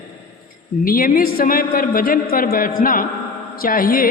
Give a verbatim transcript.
नियमित समय पर वजन पर बैठना चाहिए।